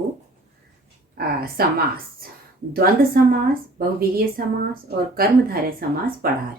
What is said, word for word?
समास, द्वंद्व समास, बहुव्रीहि समास और कर्मधारय समास पढ़ा रहे